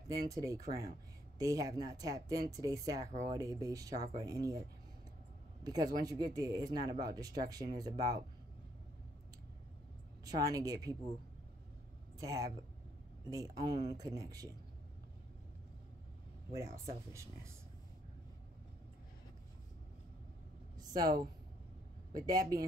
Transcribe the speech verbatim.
into their crown. They have not tapped into their sacral or their base chakra, or any of it. Because once you get there, it's not about destruction. It's about trying to get people to have their own connection without selfishness. So, with that being